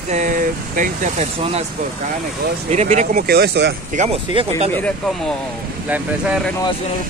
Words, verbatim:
De veinte personas por cada negocio. Miren, cada... miren cómo quedó esto, ya. Sigamos, sigue contando. Y mire como la empresa de renovación